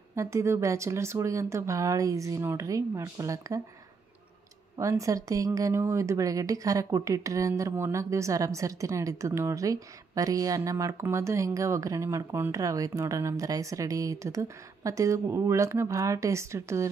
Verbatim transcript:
ಮತ್ತು ಇದು ಬ್ಯಾಚುಲರ್ಸ್ಗಳಿಗಂತೂ ಭಾಳ ಈಸಿ ನೋಡಿರಿ ಮಾಡ್ಕೊಳಕ್ಕೆ. ಒಂದು ಸರ್ತಿ ಹಿಂಗೆ ನೀವು ಇದು ಬೆಳಗಡ್ಡೆ ಖಾರ ಕುಟ್ಟಿಟ್ರಿ ಅಂದ್ರೆ ಮೂರ್ನಾಲ್ಕು ದಿವಸ ಆರಾಮ್ ಸರ್ತಿ ನಡೀತದೆ ನೋಡಿರಿ. ಬರೀ ಅನ್ನ ಮಾಡ್ಕೊಂಬೋದು ಹಿಂಗೆ ಒಗ್ಗರಣೆ ಮಾಡ್ಕೊಂಡ್ರೆ ಆಗೋಯ್ತು ನೋಡ್ರಿ, ನಮ್ದು ರೈಸ್ ರೆಡಿ ಆಯ್ತದು. ಮತ್ತು ಇದು ಉಳ್ಳಕ್ಕನ ಭಾಳ ಟೇಸ್ಟ್ ಇರ್ತದೆ.